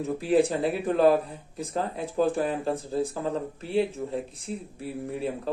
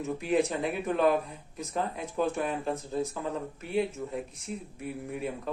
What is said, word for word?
जो पीएच है negative log है किसका, एच पॉजिटिव आयन कंसंट्रेशन। इसका मतलब पीएच जो है किसी भी मीडियम का